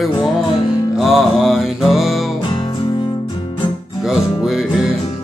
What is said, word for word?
one I know, 'cause we're